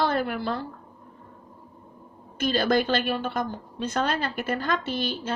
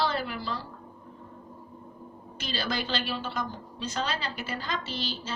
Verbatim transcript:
hal yang memang tidak baik lagi untuk kamu. Misalnya nyakitin hati,